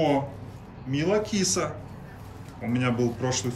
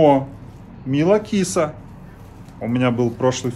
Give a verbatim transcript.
О, Мила Киса. У меня был прошлый